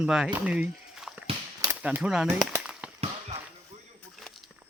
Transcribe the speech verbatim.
बाय नै दानस'नानै